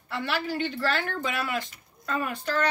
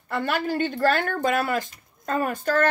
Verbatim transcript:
I'm not gonna do the grinder, but I'm gonna I'm gonna start out.